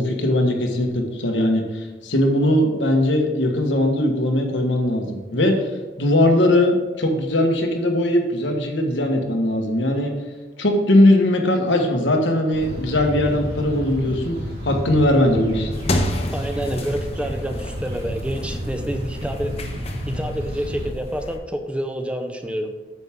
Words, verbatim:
Bu fikir bence kesinlikle tutar yani. Senin bunu bence yakın zamanda uygulamaya koyman lazım. Ve duvarları çok güzel bir şekilde boyayıp güzel bir şekilde dizayn etmen lazım. Yani çok dümdüz bir mekan açma. Zaten hani güzel bir yerden para bulunuyorsun. Hakkını ver bence bu işin. Aynen öyle. Grafiklerle falan süsleme ve genç nesle hitap, et, hitap edecek şekilde yaparsan çok güzel olacağını düşünüyorum.